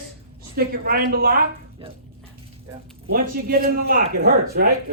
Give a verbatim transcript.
Stick it right in the lock. Yep. Yeah. Once you get in the lock, it hurts, right?